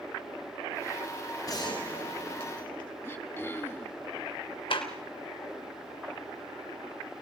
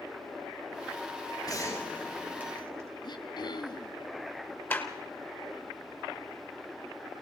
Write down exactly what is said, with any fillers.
(no speech)